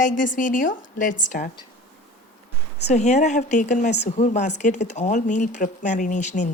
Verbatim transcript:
Like this video, let's start. So here I have taken my suhoor basket with all meal prep marination in